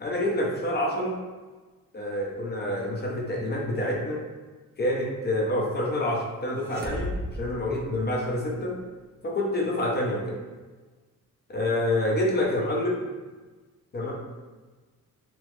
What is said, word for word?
انا جيت لك في شهر عشرة. آه، كنا مش عارف التقديمات بتاعتنا كانت اه آه، في شهر عشرة كنت انا دفعه ثانيه عشان انا مواليد من بعد شهر ستة، فكنت دفعه ثانيه وكده. آه، جيت لك يا معلم. تمام.